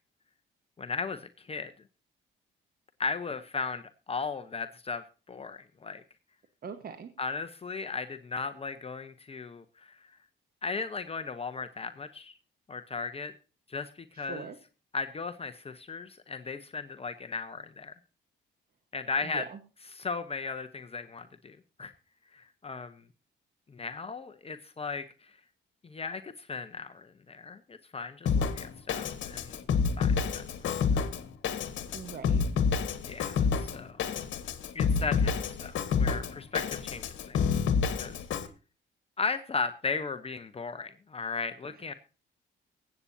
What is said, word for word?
When I was a kid, I would've found all of that stuff boring, like, Okay. honestly, I did not like going to I didn't like going to Walmart that much, or Target, just because Sure. I'd go with my sisters, and they'd spend, like, an hour in there, and I had Yeah. so many other things I wanted to do. Um, now, it's like, yeah, I could spend an hour in there, it's fine, just looking at stuff, and it's fine, but Right. Yeah, so, it's that type of stuff where perspective changes things, because I thought they were being boring, alright? Looking at